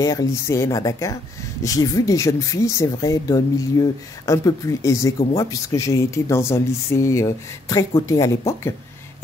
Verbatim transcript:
lycéenne à Dakar, j'ai vu des jeunes filles, c'est vrai, d'un milieu un peu plus aisé que moi, puisque j'ai été dans un lycée euh, très coté à l'époque.